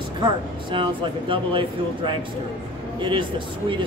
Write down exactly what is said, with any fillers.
This cart sounds like a double A fuel dragster. It is the sweetest